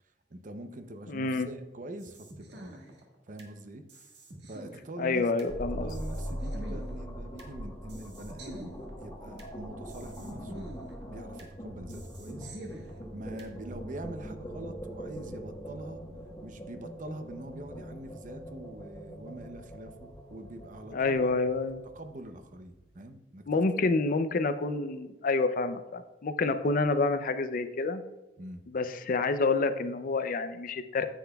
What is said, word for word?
انت ممكن تبقى امم. نفسيا كويس فبتبقى فاهم قصدي ايه. فالتطور ايوه النفسي ايوه فاهم التطور قصدك. النفسي بيجي بقى منين بقى؟ بيجي من ان البني ادم يبقى متصالح مع نفسه، بيعرف يتقبل ذاته كويس. ما بي لو بيعمل حاجة غلط وعايز يبطلها، مش بيبطلها بان هو بيقعد يعنف ذاته و- وما الى خلافه، وبيبقى على ايوه طول ايوه تقبل الاخرين، فاهم انك تتقبل. ممكن ممكن اكون، ايوه فاهمك فاهم، ممكن اكون انا بعمل حاجه زي كده. مم. بس عايز اقول لك ان هو يعني مش التركيز